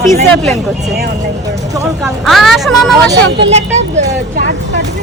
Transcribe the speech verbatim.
Pizza plan করছে। চল কাল আসো মামা আসো। একটা চার্জ কাটবে।